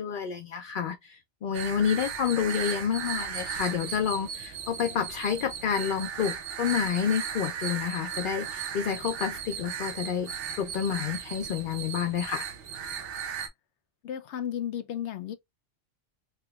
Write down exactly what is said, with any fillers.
ด้วยอะไรอย่างเงี้ยค่ะ โอ้โฮ วันนี้ได้ความรู้เยอะแยะมากมายเลยค่ะ เดี๋ยวจะลองเอาไปปรับใช้กับการลองปลูกต้นไม้ในขวดดูนะคะ จะได้รีไซเคิลพลาสติก แล้วก็จะได้ปลูกต้นไม้ให้สวยงามในบ้านด้วยค่ะ ด้วยความยินดีเป็นอย่างยิ่ง